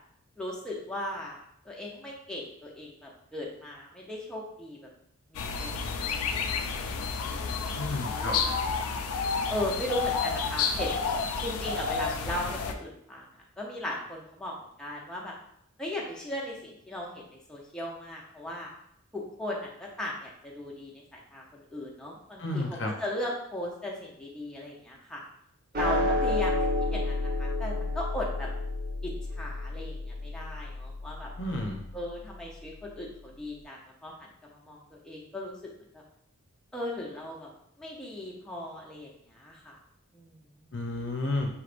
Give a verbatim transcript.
รู้สึกว่าตัวเองไม่เก่งตัวเองแบบเกิดมาไม่ได้โชคดีแบบมีคนอืมครับเออไม่รู้เหมือนกันนะคะเห็นจริงๆอะเวลาไปเล่าให้คนอื่นฟังอะก็มีหลายคนเขาบอกเหมือนกันว่าแบบเฮ้ยอย่าไปเชื่อในสิ่งที่เราเห็นใน โซเชียล มากเพราะว่าทุกคนน่ะก็ต่างอยากจะดูดีในสายตาคนอื่นเนาะบางอืทีเขาก็มครับจะเลือกโพสต์แต่สิ่งดีๆอะไรอย่างเงี้ยค่ะเราก็พยายามจะคิดอย่างนั้นนะคะแต่มันก็อดแบบอิจฉาอะไรอย่างเงี้ยไม่ได้เนาะว่าแบบอืมเออทำไมชีวิตคนอื่นเขาดีจังแล้วพอหันกลับมามองตัวเองก็รู้สึกเหมือนแบบเออหรือเราแบบไม่ดีพออะไรอย่างเงี้ยค่ะอืมอืม